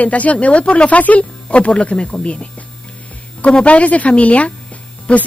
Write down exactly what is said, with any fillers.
tentación, ¿me voy por lo fácil o por lo que me conviene? Como padres de familia, pues